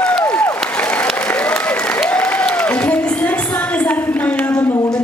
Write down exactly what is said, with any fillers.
Okay, this next song is after my album, A Woman